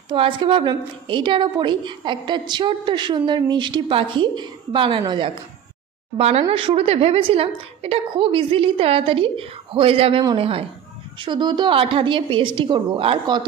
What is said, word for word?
তো আজকে ভাবলাম এইটার ওপরেই একটা ছোট্ট সুন্দর মিষ্টি পাখি বানানো যাক। বানানোর শুরুতে ভেবেছিলাম এটা খুব ইজিলি তাড়াতাড়ি হয়ে যাবে মনে হয়, শুধু তো আঠা দিয়ে পেস্টই করব, আর কত